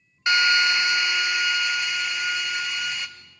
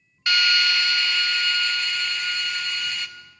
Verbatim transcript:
(no speech)